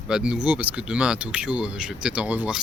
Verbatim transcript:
Bah, de nouveau parce que demain à Tokyo, heu, je vais peut-être en revoir